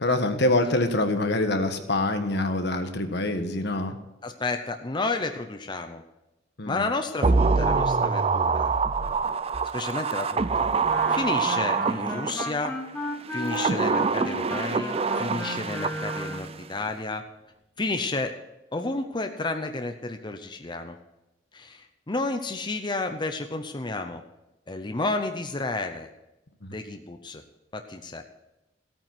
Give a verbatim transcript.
Però tante volte le trovi magari dalla Spagna o da altri paesi, no? Aspetta, noi le produciamo, ma la Mh. nostra frutta e la nostra verdura, specialmente la frutta, finisce in Russia, finisce nei mercati romani, finisce nei mercati del Nord Italia, finisce ovunque tranne che nel territorio siciliano. Noi in Sicilia invece consumiamo, ehm, limoni d'Israele, Mh. dei kibbutz, fatti in sé.